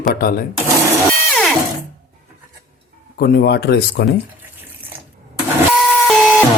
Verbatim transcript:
పట్టాలి. కొన్ని వాటర్ వేసుకొని